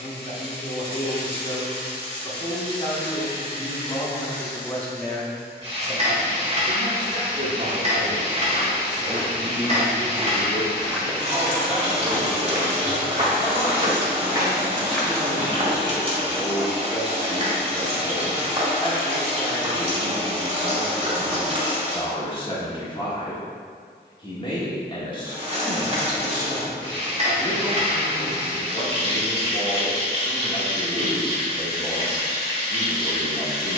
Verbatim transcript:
who's got nuclear wheels that go the whole calculation using all countries of West Meir, et cetera. It makes sense that it's not a trade. Well, you mean this is illegal? Oh, that's illegal. Come on, you don't mean to say that the whole Western Pacific actually stands as one hundred seventy-five. He made an astonishing discovery. Little penguins in Washington falls seem like they really play ball, even though they have big